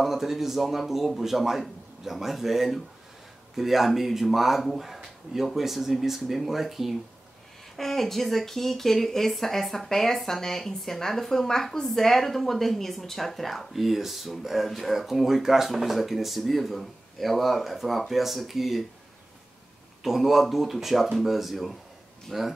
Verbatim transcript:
Na televisão, na Globo, já mais, já mais velho, aquele ar meio de mago, e eu conheci o Zimbisky bem molequinho. É, diz aqui que ele, essa, essa peça, né, encenada foi o marco zero do modernismo teatral. Isso, é, é, como o Rui Castro diz aqui nesse livro, ela foi uma peça que tornou adulto o teatro no Brasil, né?